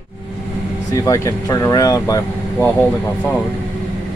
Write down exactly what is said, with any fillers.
See if I can turn around by while holding my phone.